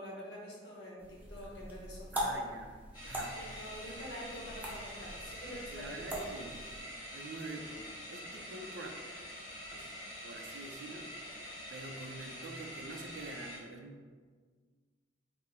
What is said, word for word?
haberla visto en TikTok, en redes sociales. No, creo que la época no fue es muy rico, es tipo un por, por así decirlo, pero con el toque que no se quede nada.